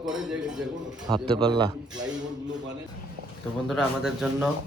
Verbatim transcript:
ভাবতে পারলা। তো বন্ধুরা আমাদের জন্য